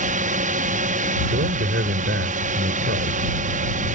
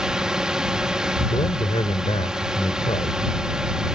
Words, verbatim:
Don't behave in that, and he cried.